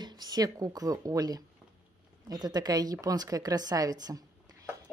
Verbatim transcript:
Все куклы Оли. Это такая японская красавица.